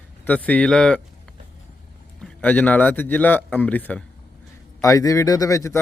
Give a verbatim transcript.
ਤਹਿਸੀਲ ਅਜਨਾਲਾ ਤੇ ਜ਼ਿਲ੍ਹਾ ਅੰਮ੍ਰਿਤਸਰ। ਅੱਜ ਦੀ ਵੀਡੀਓ ਦੇ ਵਿੱਚ